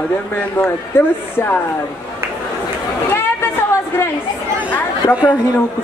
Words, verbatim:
Odiemy Noé Teleciar. E aí, pessoas grandes? Troca rindo